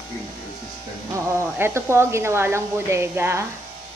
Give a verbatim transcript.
Oo, eto po, ginawa lang bodega.